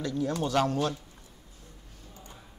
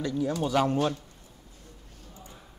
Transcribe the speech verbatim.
định nghĩa một dòng luôn.